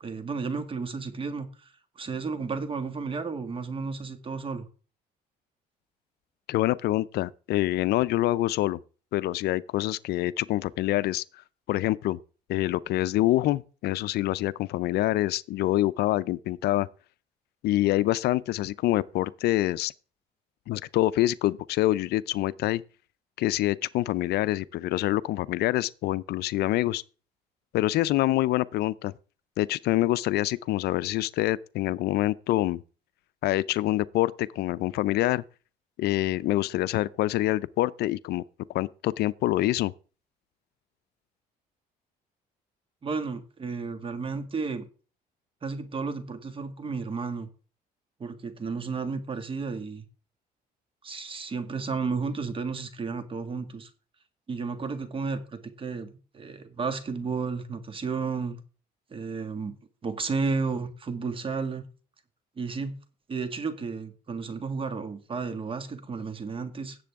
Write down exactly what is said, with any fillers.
Eh, bueno, ya me dijo que le gusta el ciclismo. ¿Usted eso lo comparte con algún familiar o más o menos así todo solo? Qué buena pregunta. Eh, no, yo lo hago solo, pero sí hay cosas que he hecho con familiares. Por ejemplo, eh, lo que es dibujo, eso sí lo hacía con familiares. Yo dibujaba, alguien pintaba. Y hay bastantes, así como deportes, más que todo físicos, boxeo, jiu-jitsu, muay thai, que sí he hecho con familiares y prefiero hacerlo con familiares o inclusive amigos. Pero sí, es una muy buena pregunta. De hecho, también me gustaría así como saber si usted en algún momento ha hecho algún deporte con algún familiar. Eh, me gustaría saber cuál sería el deporte y como por cuánto tiempo lo hizo. Bueno, eh, realmente casi que todos los deportes fueron con mi hermano, porque tenemos una edad muy parecida y siempre estábamos muy juntos, entonces nos escribían a todos juntos. Y yo me acuerdo que con él practiqué eh, básquetbol, natación, eh, boxeo, fútbol sala. Y sí, y de hecho yo que cuando salgo a jugar o pádel o básquet, como le mencioné antes,